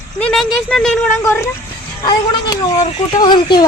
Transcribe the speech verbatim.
నేనేం చేసినా నేను కూడా కొర్ర అది కూడా నేను ఊరుకుంటా ఊరికి